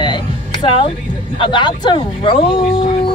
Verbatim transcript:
So, about to roll.